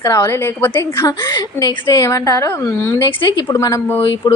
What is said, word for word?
రావాలి, లేకపోతే ఇంకా నెక్స్ట్ డే ఏమంటారు నెక్స్ట్ డేకి ఇప్పుడు మనము ఇప్పుడు